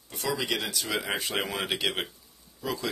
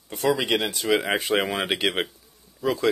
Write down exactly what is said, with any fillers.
Before we get into it, actually, I wanted to give a real quick